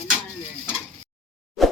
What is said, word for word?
(no speech)